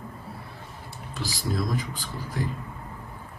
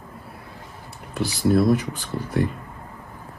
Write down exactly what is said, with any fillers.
Isınıyor ama çok sıkıntı değil.